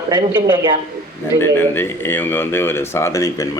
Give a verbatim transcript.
நன்றி. இவங்க வந்து ஒரு சாதனை பெண்மணி.